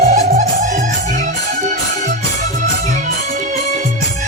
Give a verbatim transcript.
(no speech)